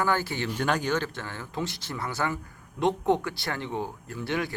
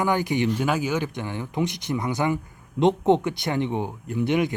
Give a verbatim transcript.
하나 이렇게 염전하기 어렵잖아요. 동시침 항상 높고 끝이 아니고 염전을